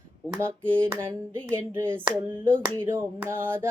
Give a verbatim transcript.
உமக்கு நன்றி என்று சொல்லுகிறோம் நாதா.